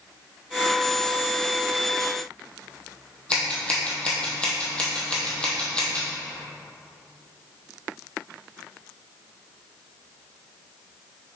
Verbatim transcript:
(no speech)